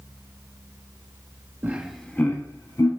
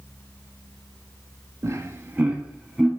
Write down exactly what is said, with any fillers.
(no speech)